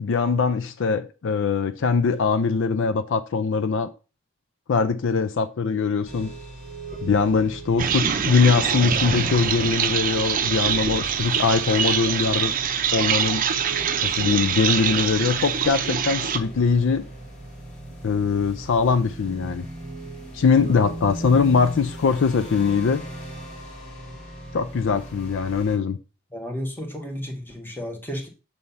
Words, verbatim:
Bir yandan işte e, kendi amirlerine ya da patronlarına verdikleri hesapları görüyorsun. Bir yandan işte o Türk dünyasının içindeki o gerilimi veriyor. Bir yandan o Türk ait olmadığın bir yerde olmanın nasıl diyeyim gerilimini veriyor. Çok gerçekten sürükleyici, e, sağlam bir film yani. Kimin de hatta sanırım Martin Scorsese filmiydi. Çok güzel filmdi yani öneririm. Senaryosu çok ilgi çekiciymiş ya. Keşke